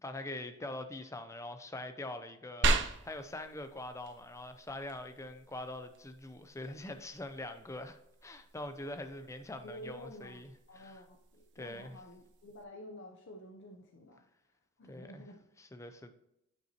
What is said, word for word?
把他给掉到地上了，然后摔掉了一个，他有三个刮刀嘛，然后摔掉一根刮刀的支柱，所以他现在只剩两个，但我觉得还是勉强能用，所以哦，这样的对话你你把它用到寿终正寝吧。对，是的是的，